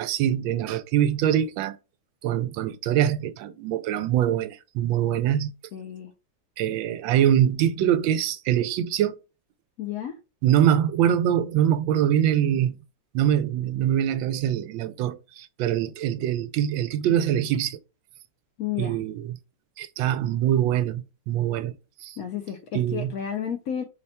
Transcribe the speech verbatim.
así de narrativa histórica, con, con historias que están muy, pero muy buenas, muy buenas. Sí. Eh, hay un título que es El Egipcio. ¿Ya? No me acuerdo, no me acuerdo bien el, no me, no me viene a la cabeza el, el autor, pero el, el, el, el título es El Egipcio. ¿Ya? Y está muy bueno, muy bueno. No sé si es, es y, que realmente